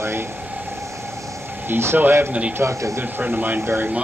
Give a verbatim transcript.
He so happened that he talked to a good friend of mine, Barry Moss.